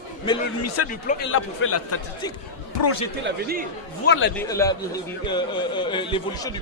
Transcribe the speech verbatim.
Mais le ministère du Plan est là pour faire la statistique, projeter l'avenir, voir l'évolution du